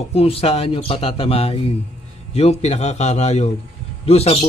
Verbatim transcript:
kung saan nyo patatamain yung pinakakarayom doon sa